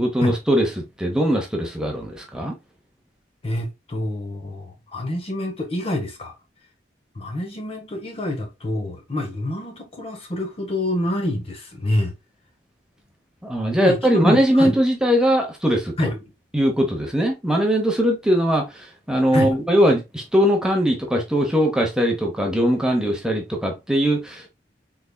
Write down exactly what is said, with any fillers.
仕事のストレスってどんなストレスがあるんですか？えーっと、マネジメント以外ですか？マネジメント以外だと、まあ今のところはそれほどないですね。ああ、じゃあやっぱりマネジメント自体がストレスということですね。マネジメントするっていうのは、あの、はい。まあ要は人の管理とか人を評価したりとか、業務管理をしたりとかっていう